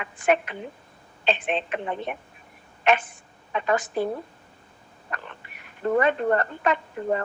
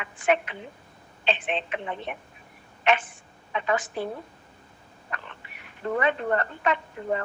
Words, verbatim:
second, eh second lagi kan, S atau steam dua dua empat dua